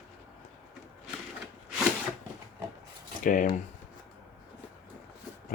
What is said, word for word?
เกม